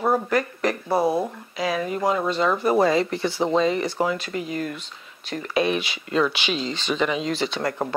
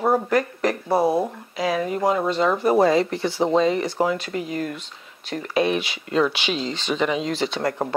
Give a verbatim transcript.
over a big, big bowl, and you want to reserve the whey because the whey is going to be used to age your cheese. You're going to use it to make a